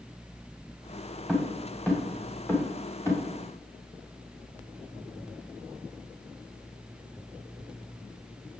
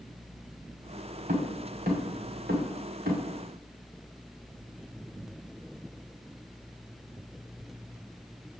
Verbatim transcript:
(no speech)